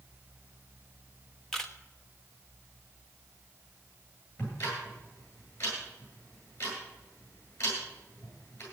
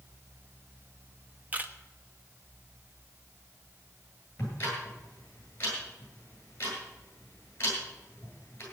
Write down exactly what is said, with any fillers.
(no speech)